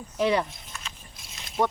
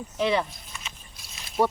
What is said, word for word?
এই দেখো